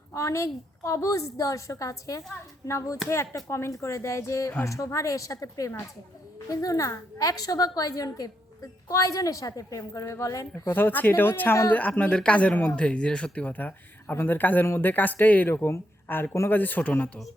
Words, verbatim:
অনেক অবুঝ দর্শক আছে, না বুঝে একটা কমেন্ট করে দেয় যে শোভার এর সাথে প্রেম আছে, কিন্তু না, এক শোভা কয়জনকে কয়জনের সাথে প্রেম করবে বলেন? কথা হচ্ছে এটা হচ্ছে আমাদের আপনাদের কাজের মধ্যেই, যেটা সত্যি কথা, আপনাদের কাজের মধ্যে কাজটাই এরকম, আর কোনো কাজই ছোট না তো।